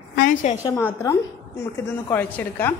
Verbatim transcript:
അതിന് ശേഷം മാത്രം നമുക്കിതൊന്ന് കുഴച്ചെടുക്കാം.